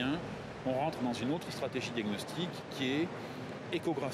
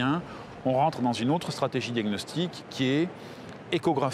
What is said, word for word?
On rentre dans une autre stratégie diagnostique qui est échographie.